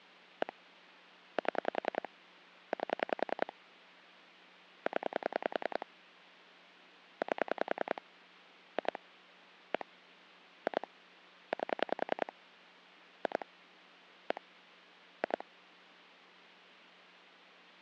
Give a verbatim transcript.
(no speech)